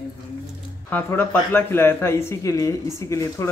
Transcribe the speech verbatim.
हाँ थोड़ा पतला खिलाया था, इसी के लिए इसी के लिए थोड़ा